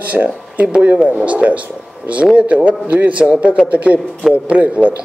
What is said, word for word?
І бойове мистецтво. Розумієте? От дивіться, наприклад, такий приклад.